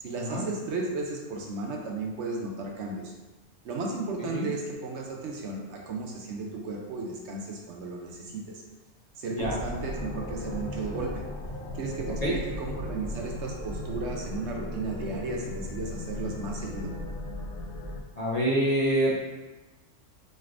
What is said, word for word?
Si las Ajá. haces tres veces por semana, también puedes notar cambios. Lo más Ok. importante es que pongas atención a cómo se siente tu cuerpo y descanses cuando lo necesites. Ser Ya. constante es mejor que hacer mucho de golpe. ¿Quieres que te Ok. explique cómo organizar estas posturas en una rutina diaria si decides hacerlas más seguido? A ver.